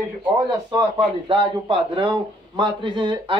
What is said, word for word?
Olha só a qualidade, o padrão, matriz